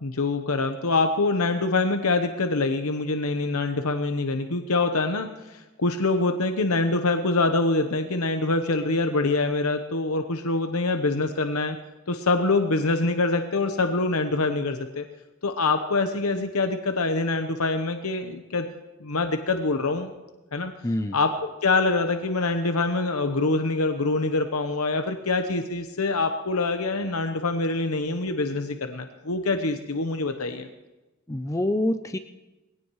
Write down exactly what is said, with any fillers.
जो करा, तो आपको नाइन टू फ़ाइव में क्या दिक्कत लगी कि मुझे नहीं, नहीं नाइन टू फ़ाइव मुझे नहीं करनी? क्योंकि क्या होता है ना, कुछ लोग होते हैं कि नाइन टू फ़ाइव को ज़्यादा वो देते हैं कि नाइन टू फ़ाइव चल रही है यार, बढ़िया है मेरा तो, और कुछ लोग होते हैं यार बिज़नेस करना है, तो सब लोग बिज़नेस नहीं कर सकते और सब लोग नाइन टू फ़ाइव नहीं कर सकते। तो आपको ऐसी कैसी क्या दिक्कत आई थी नाइन टू फ़ाइव में कि क्या, मैं दिक्कत बोल रहा हूँ, है ना? हुँ। आपको क्या लग रहा था कि मैं नाइन टू फ़ाइव में अ, ग्रोथ नहीं कर ग्रो नहीं कर पाऊँगा, या फिर क्या चीज़ थी जिससे आपको लगा कि यार नाइन टू फ़ाइव मेरे लिए नहीं है, मुझे बिज़नेस ही करना है? तो वो क्या चीज़ थी, वो मुझे बताइए? वो थी